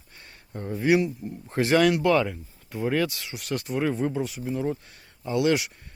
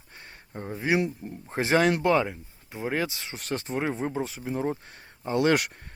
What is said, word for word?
Він хазяїн-барин, творець, що все створив, вибрав собі народ. Але ж